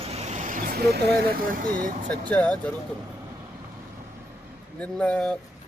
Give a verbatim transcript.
విస్తృతమైనటువంటి చర్చ జరుగుతుంది. నిన్న